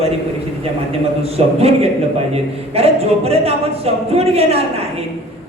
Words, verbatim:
परिषदेच्या माध्यमातून समजून घेतलं पाहिजे. कारण जोपर्यंत आपण समजून घेणार नाही